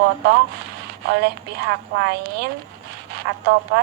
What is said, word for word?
potong oleh pihak lain atau